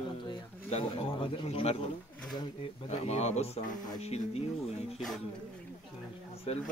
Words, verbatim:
ده المرجل. بدا بص هيشيل دي ويشيل السيلفر.